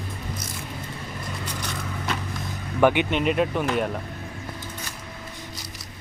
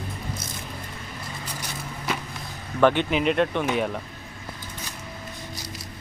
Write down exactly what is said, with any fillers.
Bucket నిండేటట్టు ఉంది ఇవాళ.